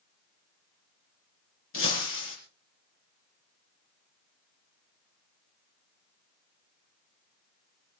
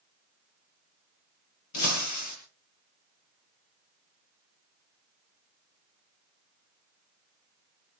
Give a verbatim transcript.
(no speech)